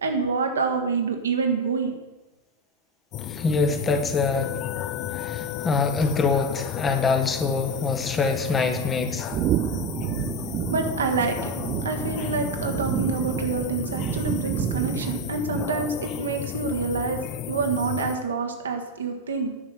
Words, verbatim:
And what are we do, even doing? Yes, that's a, a growth and also a stress nice mix. But I like it. I feel like uh, talking about real things actually brings connection, and sometimes it makes you realize you are not as lost as you think.